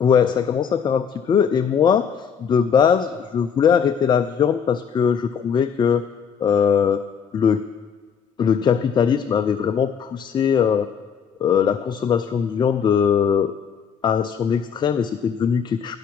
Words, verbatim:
Ouais, ça commence à faire un petit peu et moi, de base, je voulais arrêter la viande parce que je trouvais que, heu, le le capitalisme avait vraiment poussé, heu heu, la consommation de viande, heu, à son extrême et c'était devenu quelque ch